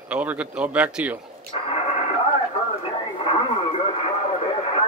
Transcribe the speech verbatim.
Over, over back to you.